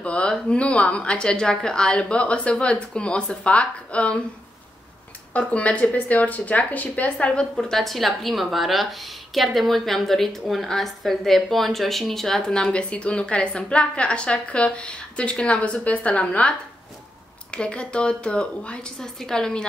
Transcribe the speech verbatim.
Nu am acea geacă albă, o să văd cum o să fac. Um, oricum merge peste orice geacă și pe asta îl văd purtat și la primăvară. Chiar de mult mi-am dorit un astfel de poncho și niciodată n-am găsit unul care să-mi placă, așa că atunci când l-am văzut pe ăsta l-am luat. Cred că tot... Uai, ce s-a stricat lumina!